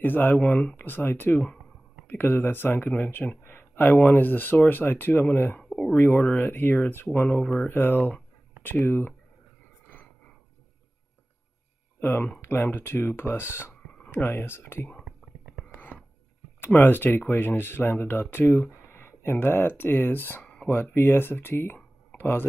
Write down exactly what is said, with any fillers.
is I one plus I two because of that sign convention. I one is the source, I two, I'm going to reorder it here. It's one over L two um, lambda two plus I S of t. My other state equation is just lambda dot two, and that is what? Vs of t, positive.